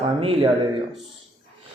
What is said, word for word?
familia de Dios.